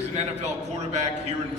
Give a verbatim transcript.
He's an N F L quarterback here in